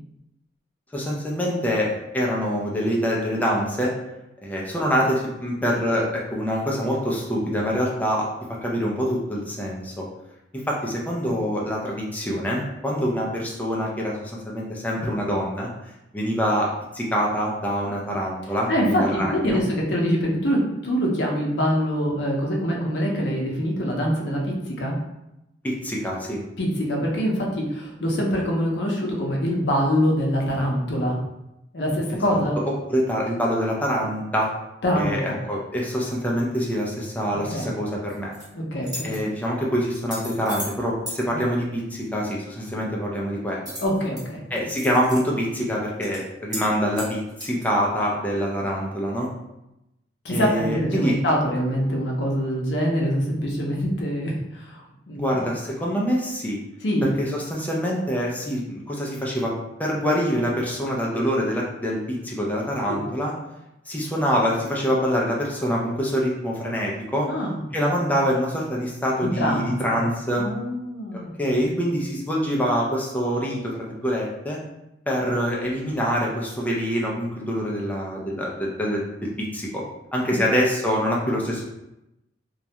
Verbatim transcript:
Sostanzialmente erano delle ida delle danze, ehm, sono nate s mhmm, per ecco, una cosa molto stupida, ma in realtà ti fa capire un po' tutto il senso. Infatti secondo la tradizione, quando una persona, che era sostanzialmente sempre una donna, veniva pizzicata da una tarantola, Eh quindi dal infatti, quindi ragno adesso che te lo dici perché tu lo tu lo chiami il ballo ehm, cos'è com'è com'è che l'hai definito? La danza della pizzica? pizzica, sì. Pizzica, perché io infatti l'ho sempre come conosciuto come il ballo della tarantola. È la stessa cosa? Esatto, oppure ta il ballo della taranta, che Taranta. ecco, è sostanzialmente sì, la stessa la stessa Okay. cosa per me. Okay, okay. Ehm, diciamo che poi esistono altre tarante, però se parliamo di pizzica, sì, sostanzialmente parliamo di quella. Okay, okay. E si chiama appunto pizzica perché rimanda alla pizzicata della tarantola, no, Chissà se ehm, avrebbe quindi gustato realmente una cosa del genere, se semplicemente un Guarda, secondo me sì, Sì? perché sostanzialmente sì, mhmm, cosa si faceva? Per guarire la persona dal dolore della del pizzico della Sì. tarantola, si suonava si faceva ballare la persona con questo ritmo frenetico, Ah. che la mandava in una sorta di stato Di di di trance. trance, Ah. okay, e quindi si svolgeva questo "rito" tra virgolette, per eliminare questo veleno, comunque il dolore della della de del del pizzico, anche se adesso non ha più lo stesso